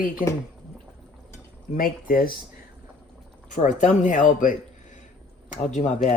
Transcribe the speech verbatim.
You can make this for a thumbnail, but I'll do my best.